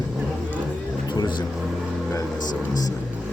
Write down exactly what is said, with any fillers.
turizm beldesi orası.